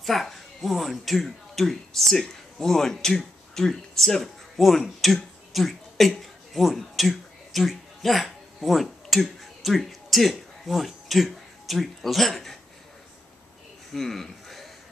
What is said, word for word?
five, one, two, three, six, one, two, three, seven, one, two, three, eight, one, two, three, nine, one, two, three, ten, one, two, three, eleven. Hmm.